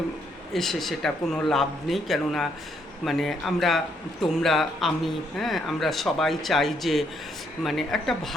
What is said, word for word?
এসে সেটা কোনো লাভ নেই, কেননা মানে আমরা তোমরা আমি হ্যাঁ আমরা সবাই চাই যে মানে একটা